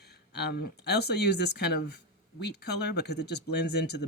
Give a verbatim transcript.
Um, I also use this kind of wheat color because it just blends into the